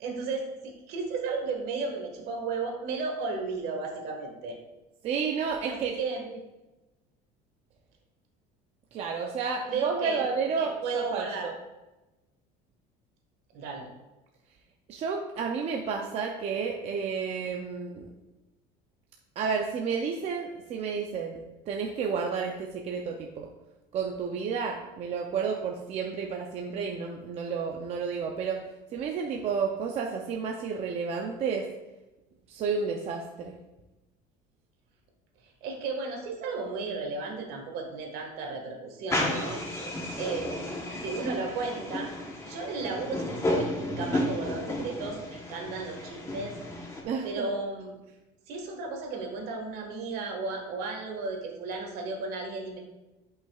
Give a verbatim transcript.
Entonces, si, que es algo que medio que me chupa un huevo, me lo olvido, básicamente. Sí, no, es que... que... Claro, o sea, vos verdadero puedo guardar. Dale. Yo, a mí me pasa que... Eh, a ver, si me dicen, si me dicen, tenés que guardar este secreto tipo... con tu vida, me lo acuerdo por siempre y para siempre y no, no, lo, no lo digo, pero si me dicen tipo cosas así más irrelevantes, soy un desastre. Es que bueno, si es algo muy irrelevante tampoco tiene tanta repercusión. Eh, si uno lo cuenta, yo en el laburo soy capaz como los secretos, me encantan los chismes, pero si es otra cosa que me cuenta una amiga o, a, o algo de que fulano salió con alguien y me